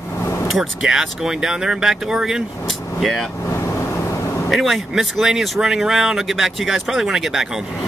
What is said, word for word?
towards gas going down there and back to Oregon. Yeah. Anyway, miscellaneous running around. I'll get back to you guys probably when I get back home.